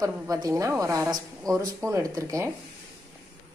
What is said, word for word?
பருப்பு பார்த்தீங்கன்னா ஒரு அரை ஒரு ஸ்பூன் எடுத்திருக்கேன்.